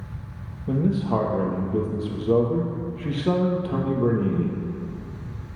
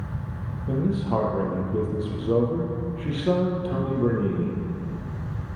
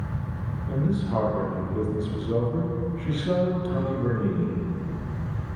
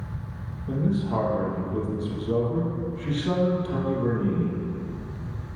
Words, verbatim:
When this heartbreaking business was over, she saw Tony Bernini.